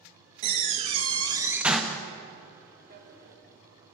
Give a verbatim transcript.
(no speech)